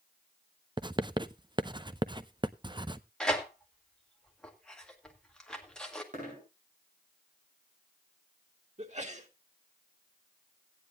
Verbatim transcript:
(no speech)